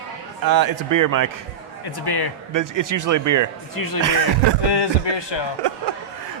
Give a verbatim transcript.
Uh, it's a beer, Mike. It's a beer. It's usually a beer. It's usually beer. It is a beer show.